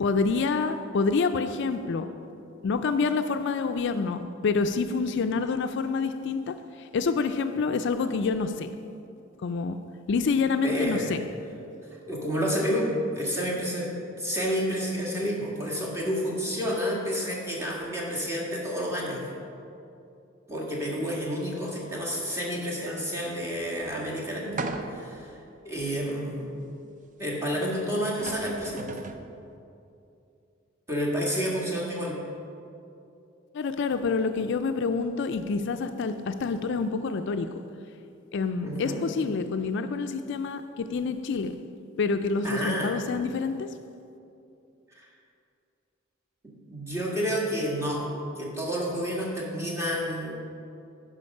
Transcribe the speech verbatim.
podría, podría, por ejemplo, no cambiar la forma de gobierno, pero sí funcionar de una forma distinta. Eso, por ejemplo, es algo que yo no sé. Como lisa y llanamente eh, no sé. ¿Cómo lo hace Perú? El semipresidencialismo. Por eso Perú funciona, pese a que cambia presidente todos los años. Porque Perú es el único sistema semipresidencial de América Latina. Eh, el Parlamento todos los años saca el presidente. Pero el país sigue funcionando igual. Claro, claro, pero lo que yo me pregunto, y quizás hasta a estas alturas es un poco retórico, eh, ¿es posible continuar con el sistema que tiene Chile, pero que los resultados sean diferentes? Yo creo que no, que todos los gobiernos terminan